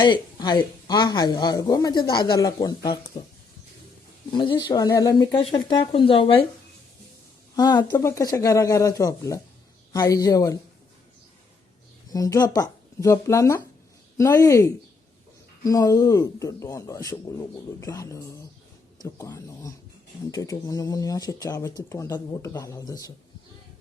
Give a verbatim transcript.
आहे हाय हा हाय हाय गो माझ्या दादाला कोण टाकतं म्हणजे सोन्याला मी कशाला टाकून जाऊ बाई. हां तर बघ कशा घराघरा झोपला हाय जेवल झोपा झोपला ना नाही नाही तर तोंड असं गुलू गुलू झालं तर कान त्याच्या मुनी मुनी असे चावायचं तोंडात बोट घालावं जसं